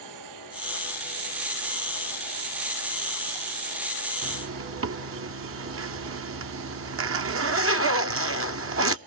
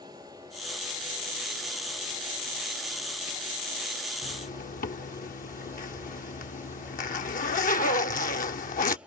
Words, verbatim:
(no speech)